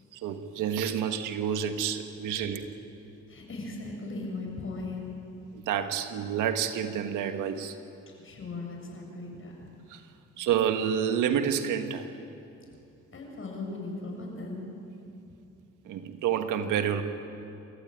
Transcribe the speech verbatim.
So Gen Zs must use it visually. Exactly my point. That's let's give them the advice. Sure, let's start doing that. So limit screen time. And follow meaningful content. Mm, Don't compare your